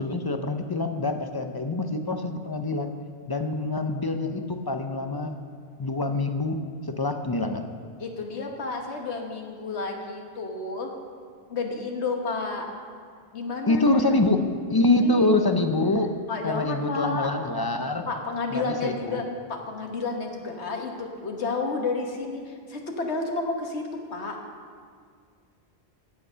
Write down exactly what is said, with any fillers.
sudah pernah ditilang dan S T N K ini masih proses di pengadilan dan mengambilnya itu paling lama dua minggu setelah penilangan. Itu dia Pak, saya dua minggu lagi tuh nggak di Indo Pak. Gimana? Itu urusan ibu, itu urusan ibu. Pak, karena ibu Pak. telah melanggar. Pak pengadilannya juga, Pak pengadilannya juga itu jauh dari sini. Saya tuh padahal cuma mau ke situ Pak.